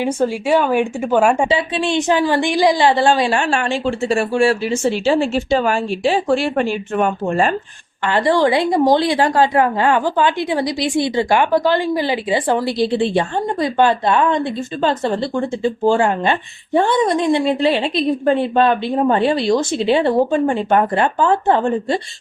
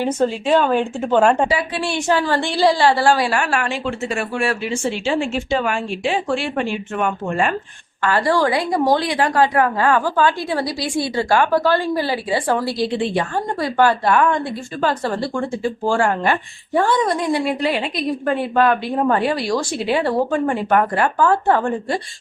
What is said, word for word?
சொல்லிட்டு அவன் எடுத்துட்டு போறான். டக்குன்னு ஈஷான் வந்து இல்ல இல்ல அதெல்லாம் வேணாம் நானே கொடுத்துக்கிறேன் கொடு அப்படின்னு சொல்லிட்டு அந்த கிஃப்டை வாங்கிட்டு கொரியர் பண்ணி விட்டுருவான் போல. அதோட இங்க மோலியை தான் காட்டுறாங்க. அவ பாட்டிட்ட வந்து பேசிட்டு இருக்கா. அப்ப காலிங் பெல் அடிக்கிற சவுண்டு கேக்குது. யாருன்னு போய் பார்த்தா அந்த கிஃப்ட் பாக்ஸை வந்து கொடுத்துட்டு போறாங்க. யாரு வந்து இந்த நேரத்துல எனக்கு கிஃப்ட் பண்ணிருப்பா அப்படிங்கிற மாதிரி அவ யோசிக்கிட்டே அதை ஓபன் பண்ணி பாக்குறா. பார்த்து அவளுக்கு